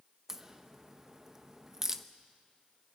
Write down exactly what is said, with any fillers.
(no speech)